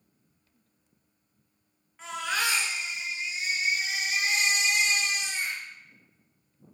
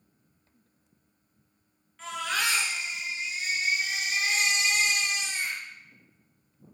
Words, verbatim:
(no speech)